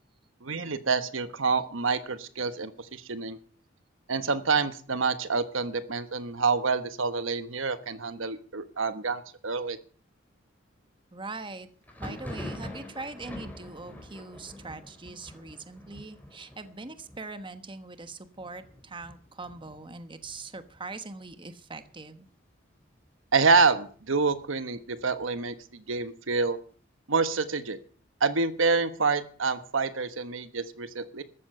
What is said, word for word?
Really test your co- micro skills and positioning. And sometimes the match outcome depends on how well the solo lane hero can handle um, ganks early. Right. By the way, have you tried any duo queue strategies recently? I've been experimenting with a support tank combo and it's surprisingly effective. I have. Dual queening definitely makes the game feel more strategic. I've been pairing fight um, fighters and mages recently,